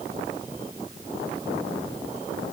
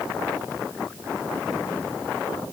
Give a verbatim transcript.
(no speech)